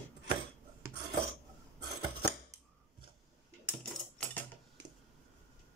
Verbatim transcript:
(no speech)